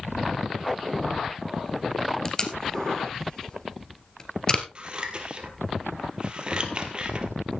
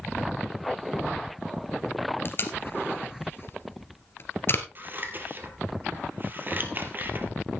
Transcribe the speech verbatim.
(no speech)